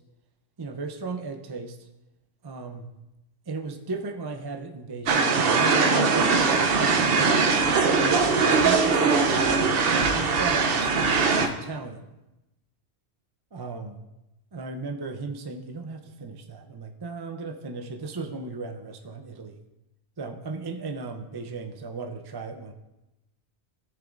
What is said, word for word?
you know, very strong egg taste. Um, and it was different when I had it in Beijing. Italian. Um, and I remember him saying, you don't have to finish that. And I'm like, no, I'm going to finish it. This was when we were at a restaurant in Italy. So, I mean, in, in um, Beijing, because I wanted to try it one.